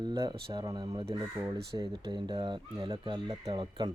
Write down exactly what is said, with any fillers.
നല്ല ഉഷാറാണ്. നമ്മളിതിൻ്റെ പോളിഷ് ചെയ്തിട്ട് ഇതിൻ്റെ നിലമൊക്കെ നല്ല തിളക്കമുണ്ട്.